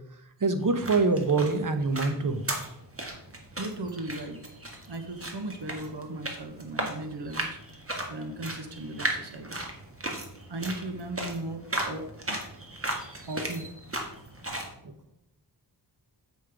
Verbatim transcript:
It's good for your body and your mind too. You're totally right. I feel so much better about myself and my energy levels when I'm consistent with exercise. I need to remember more of all